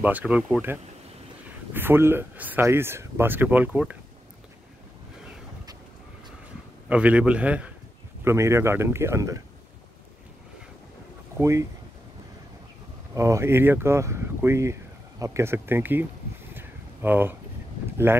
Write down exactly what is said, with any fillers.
Basketball court है, full size basketball court available है plumeria garden के अंदर। कोई एरिया का कोई आप कह सकते हैं कि लैंड